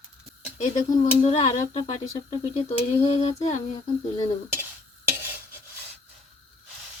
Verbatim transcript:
এই দেখুন বন্ধুরা, আরও একটা পাটিসাপটা পিঠে তৈরি হয়ে গেছে। আমি এখন তুলে নেব।